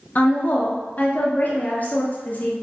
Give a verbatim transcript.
On the whole, I feel greatly out of sorts this evening.